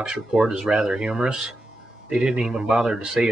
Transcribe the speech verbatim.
report is rather humorous. They didn't even bother to say